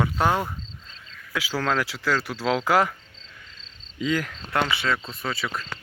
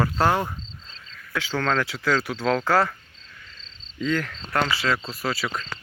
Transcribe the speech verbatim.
квартал. Вийшло у мене чотири тут валка і там ще кусочок